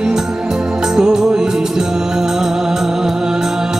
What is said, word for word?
कोई जा